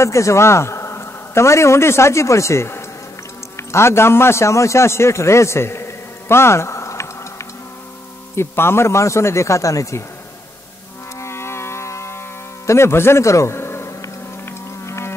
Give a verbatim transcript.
કે છે વાહ તમારી ઊંડી સાચી પડશે. આ ગામમાં શ્યામળશા શેઠ રહે છે પણ એ પામર માણસોને દેખાતા નથી. તમે ભજન કરો.